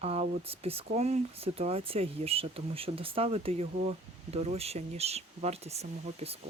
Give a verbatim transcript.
А от з піском ситуація гірша, тому що доставити його дорожче, ніж вартість самого піску.